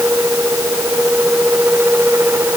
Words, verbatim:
(no speech)